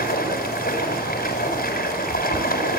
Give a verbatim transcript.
(no speech)